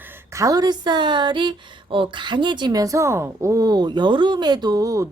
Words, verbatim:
가을 햇살이 어, 강해지면서 오, 여름에도